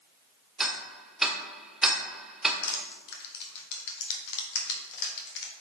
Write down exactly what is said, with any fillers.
(no speech)